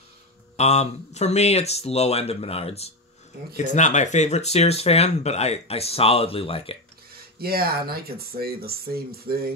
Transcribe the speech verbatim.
Um, for me, it's low end of Menards. Okay. It's not my favorite Sears fan, but I, I solidly like it. Yeah, and I can say the same thing.